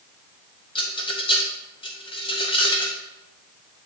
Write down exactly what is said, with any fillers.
(no speech)